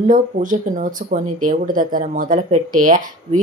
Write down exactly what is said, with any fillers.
లో పూజకు నోచుకొని దేవుడి దగ్గర మొదలుపెట్టే